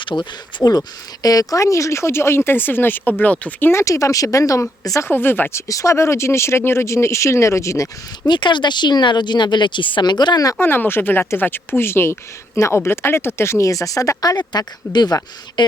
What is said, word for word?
pszczoły w ulu. Kochani, jeżeli chodzi o intensywność oblotów, inaczej Wam się będą zachowywać słabe rodziny, średnie rodziny i silne rodziny. Nie każda silna rodzina wyleci z samego rana, ona może wylatywać później na oblot, ale to też nie jest zasada, ale tak bywa.